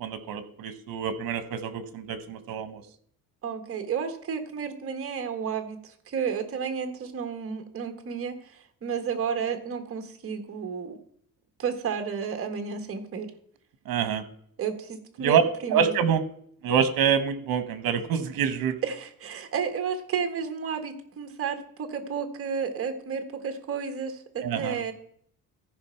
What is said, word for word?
respondo de acordo. Por isso, a primeira refeição que eu costumo ter costuma ser o almoço. Ok, eu acho que comer de manhã é um hábito que eu também antes não, não comia, mas agora não consigo passar a, a manhã sem comer. Aham. Eu preciso de E eu comer a- eu acho que é primeiro. bom. Eu acho que é muito bom, quem me dera conseguir, juro. É, eu acho que é mesmo um hábito começar pouco a pouco a comer poucas coisas Aham. até.